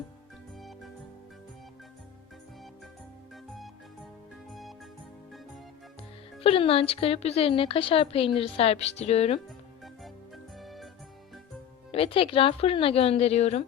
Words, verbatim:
Fırından çıkarıp üzerine kaşar peyniri serpiştiriyorum. Ve tekrar fırına gönderiyorum.